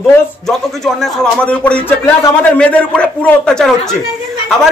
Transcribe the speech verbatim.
দোষ যত কিছু অন্যায় সব আমাদের উপরে দিচ্ছে, প্লাস আমাদের মেয়েদের উপরে পুরো অত্যাচার হচ্ছে। আবার